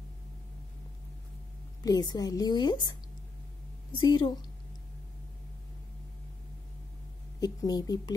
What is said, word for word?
Place value is zero. It may be